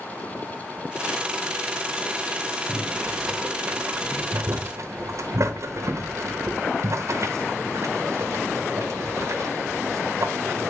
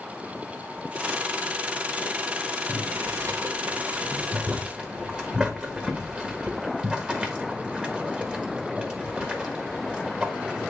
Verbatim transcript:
(no speech)